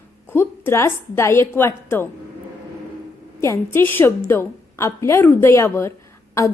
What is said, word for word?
खूप त्रासदायक वाटतं. त्यांचे शब्द आपल्या हृदयावर